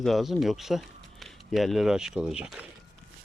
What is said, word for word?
lazım, yoksa yerleri açık olacak.